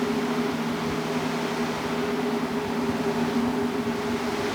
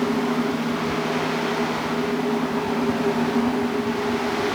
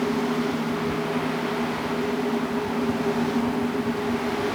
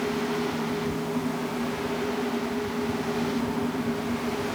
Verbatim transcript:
(no speech)